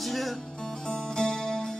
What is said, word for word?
Dieu.